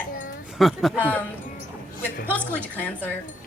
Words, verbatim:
um, with post-collegiate clans, they're